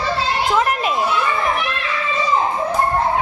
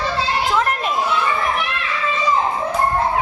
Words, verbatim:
చూడండి.